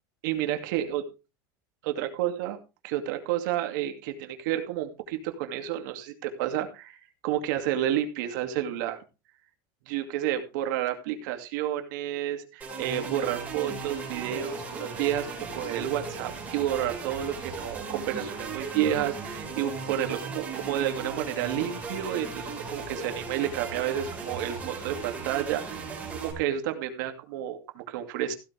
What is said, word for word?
Y mira que o- otra cosa, que otra cosa eh, que tiene que ver como un poquito con eso, no sé si te pasa, como que hacerle limpieza al celular. Yo qué sé, borrar aplicaciones, eh, borrar fotos, videos, cosas viejas, como coger el WhatsApp y borrar todo lo que no, conversaciones muy viejas y ponerlo como, como de alguna manera limpio y entonces uno como que se anima y le cambia a veces como el fondo de pantalla, como que eso también me da como, como que un fres-